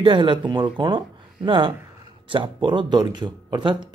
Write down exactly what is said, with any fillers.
एटा हला तुमर कोन ना चापर दैर्घ्य अर्थात